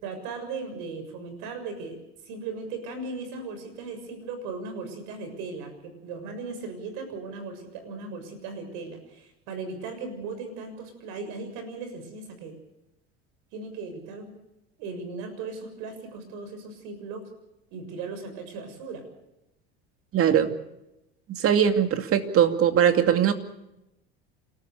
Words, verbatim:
tratar de, de fomentar de que simplemente cambien esas bolsitas de Ziploc por unas bolsitas de tela, que los manden en servilleta con unas bolsitas, unas bolsitas de tela, para evitar que boten tantos plásticos. Ahí también les enseñas a que tienen que evitar, eliminar todos esos plásticos, todos esos Ziplocs y tirarlos al tacho de basura. Claro, está bien, perfecto, como para que también no